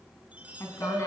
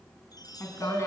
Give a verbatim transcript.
I've gone